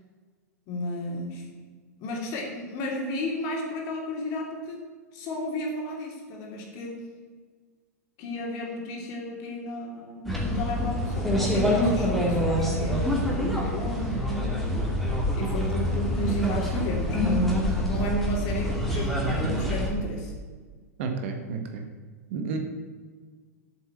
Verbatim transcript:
Mas, mas gostei, mas vi mais por aquela curiosidade porque só ouvia falar disso cada vez que, que ia ver notícias aqui na, no telemóvel. Eu achei ótimo também a conversa. Mas para mim não. E foi por curiosidade de ver. Não é uma série que eu tenho interesse. Ok, ok.